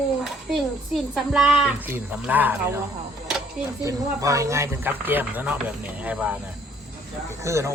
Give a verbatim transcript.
ปิ้งซีนสำลาปิ้งซีนสำลาเนาะปิ้งซีนหัวเผาง่ายเป็นกับแก้มแล้วเนาะแบบนี้ไอ้บ้านน่ะคือ